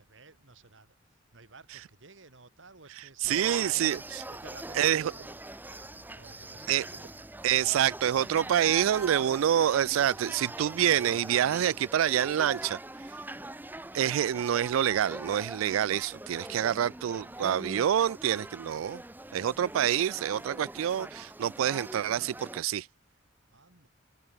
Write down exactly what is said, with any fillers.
Sí, sí. Es, eh, exacto, es otro país donde uno, o sea, te- si tú vienes y viajas de aquí para allá en lancha, es, eh, no es lo legal, no es legal eso. Tienes que agarrar tu, tu avión, tienes que, no, es otro país, es otra cuestión, no puedes entrar así porque sí.